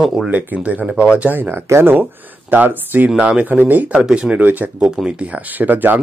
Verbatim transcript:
উল্লেখ কিন্তু এখানে পাওয়া যায় না। কেন? তার স্ত্রীর নাম এখানে নেই, তার পেছনে রয়েছে এক গোপন ইতিহাস। সেটা জান